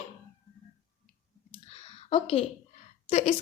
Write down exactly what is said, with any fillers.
okay, तो इस